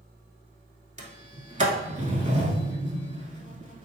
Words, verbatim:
(no speech)